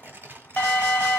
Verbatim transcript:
(no speech)